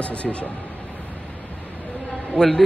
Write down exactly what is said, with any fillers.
Association. Well,